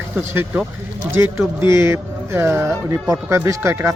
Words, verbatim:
তো সেই টোপ যে টোপ দিয়ে উনি পরপর বেশ কয়েকটা